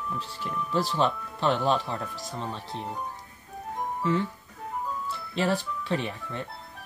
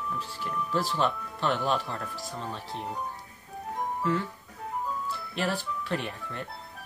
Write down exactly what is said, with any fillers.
I'm just kidding. But it's a lot, probably a lot harder for someone like you. Hmm? Yeah, that's pretty accurate.